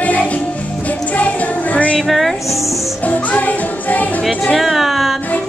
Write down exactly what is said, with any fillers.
Reverse. Good job.